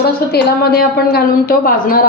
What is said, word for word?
थोडंसं तेलामध्ये आपण घालून तो भाजणार